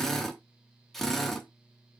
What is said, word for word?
(no speech)